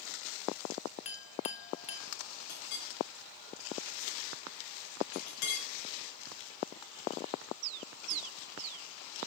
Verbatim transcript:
(no speech)